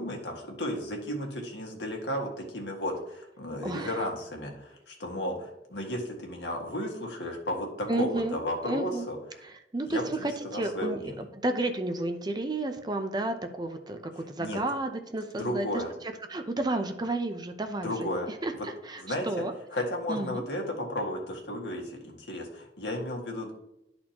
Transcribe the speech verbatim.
думает там, что, то есть закинуть очень издалека вот такими вот э, реверансами, что, мол, но если ты меня выслушаешь по вот такому-то Мгм, мгм. вопросу, Ну, то я есть вы буду держаться на хотите у своем не мнении. подогреть у него интерес к вам, да, такую вот, э, какую-то Нет, загадочность создать, да, что другое. человек ска "Ну давай уже, говори уже, давай уже". Другое. Вот знаете, Что? хотя можно Мгм. вот и это попробовать, то, что вы говорите, интерес. Я имел в виду